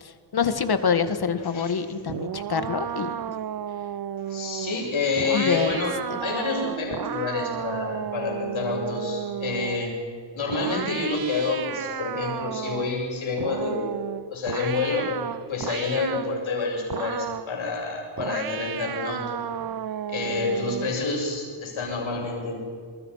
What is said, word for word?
No sé si me podrías hacer el favor y, y también checarlo Sí, y, y eh, ver bueno, hay este. varios, hay varios lugares para, para rentar autos. Eh, normalmente yo lo que hago, pues, por ejemplo, si voy, si vengo de, o sea, de un vuelo, pues ahí en el aeropuerto hay varios lugares para, para rentar un auto. Eh, pues los precios están normalmente